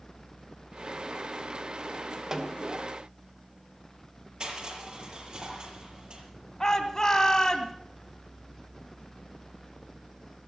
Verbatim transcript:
(no speech)